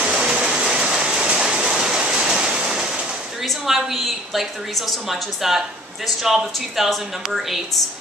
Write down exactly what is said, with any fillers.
The reason why we like the Rezo so much is that this job of two thousand number eight